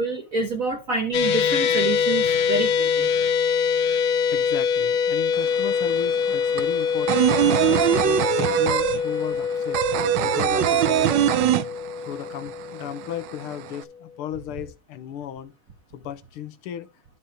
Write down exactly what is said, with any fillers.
is about finding different solutions very quickly. Exactly. And in customer service, it's very important. I once had a customer who was upset because of a delivery error. So the, com- the employee could have just apologized and move on. So, but instead,